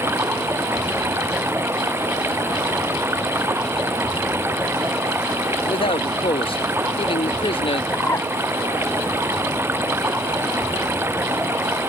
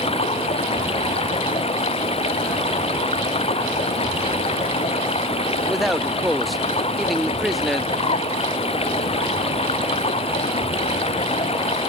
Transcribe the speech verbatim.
Without, of course, giving the prisoner